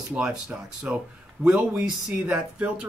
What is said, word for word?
livestock. So will we see that filter